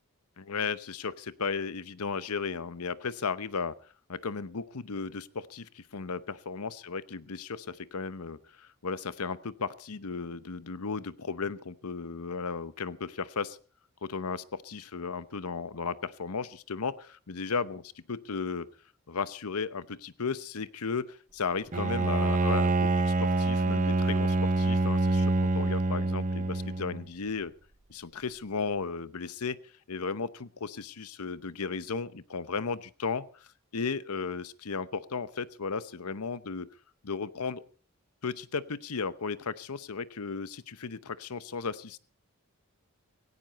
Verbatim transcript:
Ouais, c'est sûr que c'est pas é évident à gérer, hein, mais après ça arrive à à quand même beaucoup de de sportifs qui font de la performance. C'est vrai que les blessures, ça fait quand même, heu, voilà, ça fait un peu partie de de de l'eau de problèmes qu'on peut, voilà, auxquels on peut faire face quand on est un sportif, heu, un peu dans dans la performance justement. Mais déjà, bon, ce qui peut te rassurer un petit peu, c'est que ça arrive quand même à voilà, beaucoup de sportifs, même des très grands sportifs, hein. C'est sûr quand on regarde par exemple les basketteurs N B A, heu, ils sont très souvent, heu, blessés et vraiment tout le processus, heu, de guérison, il prend vraiment du temps et heu, ce qui est important en fait, voilà, c'est vraiment de de reprendre petit à petit. Alors pour les tractions, c'est vrai que si tu fais des tractions sans assist